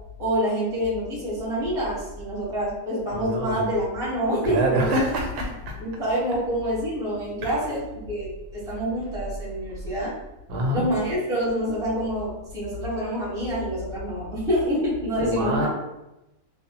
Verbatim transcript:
o la gente nos dice, son amigas, y nosotras pues vamos no. tomadas de la mano. Claro. No sabemos cómo decirlo en clases, porque estamos juntas en la universidad. Ajá. Los maestros nos tratan como si nosotras fuéramos amigas y nosotras no, no decimos nada.